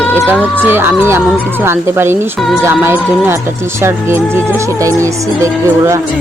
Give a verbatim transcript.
এটা হচ্ছে আমি এমন কিছু আনতে পারিনি, শুধু জামাইয়ের জন্য একটা টি শার্ট গেঞ্জি যে সেটাই নিয়ে এসেছি। দেখবে ওরা